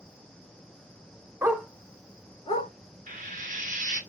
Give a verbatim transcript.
(no speech)